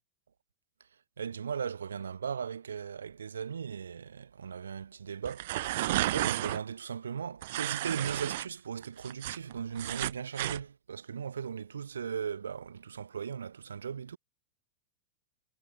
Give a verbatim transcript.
Eh, dis-moi, là, je reviens d'un bar avec, euh, avec des amis et on avait un petit débat. Et on se demandait tout simplement quelles étaient les meilleures astuces pour rester productif dans une journée bien chargée. Parce que nous, en fait, on est tous, euh, bah, on est tous employés, on a tous un job et tout.